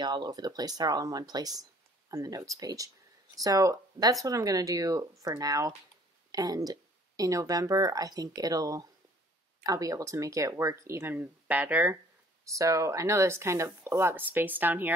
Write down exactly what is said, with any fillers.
all over the place. They're all in one place on the notes page. So that's what I'm going to do for now. And in November, I think it'll, I'll be able to make it work even better. So I know there's kind of a lot of space down here.